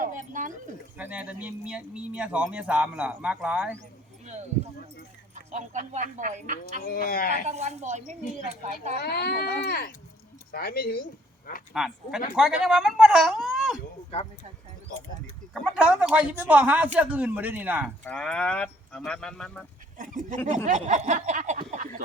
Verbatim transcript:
แบบนั้นใครแน่แต่มีเมียมีเมียสองเมียสามล่ะมากร้ายส่องกลางวันบ่อยกลางวันบ่อยไม่มีหรอกสายตาสายไม่ถึงอ่านคอยกันยังว่ามันบ่ถึงกับมันถึงแต่คอยชิไปบอกหาเสื้ออื่นมาด้วยนี่นะครับเอามันมันมันมัน